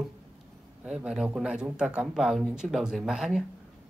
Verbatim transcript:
Đấy, và đầu còn lại chúng ta cắm vào những chiếc đầu rời mã nhé.